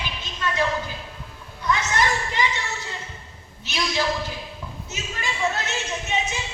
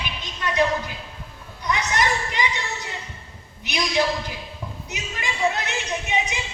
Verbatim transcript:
પિકનિકમાં જવું છે. હા સારું, ક્યાં જવું છે? દીવ જવું છે. દીવ પડે ફરવા જેવી જગ્યા છે.